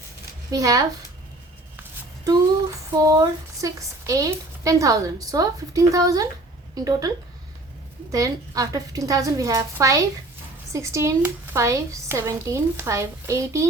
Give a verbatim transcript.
we have two, four, six, eight, ten thousand. So fifteen thousand in total. Then after fifteen thousand we have five, sixteen, five, seventeen, five, eighteen,